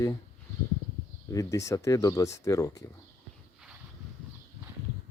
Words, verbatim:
від десяти до двадцяти років.